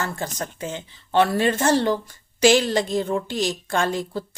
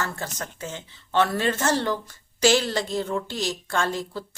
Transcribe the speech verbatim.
दान कर सकते हैं। और निर्धन लोग तेल लगी रोटी एक काले कुत्ते